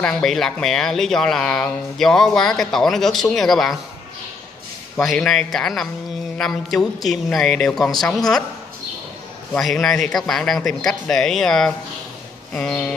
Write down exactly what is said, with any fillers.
đang bị lạc mẹ, lý do là gió quá cái tổ nó rớt xuống nha các bạn. Và hiện nay cả năm năm chú chim này đều còn sống hết. Và hiện nay thì các bạn đang tìm cách để uh, um,